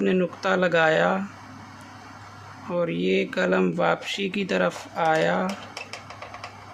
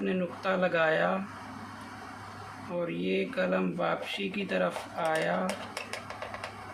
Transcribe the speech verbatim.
ने नुक्ता लगाया और ये कलम वापसी की तरफ आया